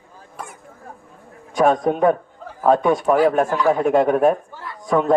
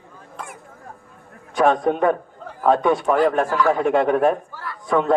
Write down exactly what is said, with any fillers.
छान सुंदर. आतिश पाहूया आपल्या संघासाठी काय करत आहेत. समजा